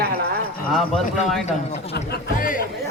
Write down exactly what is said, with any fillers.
பருப்புலாம் வாங்கிட்டாங்க.